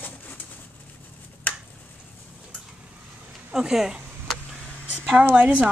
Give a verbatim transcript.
Okay, this power light is on.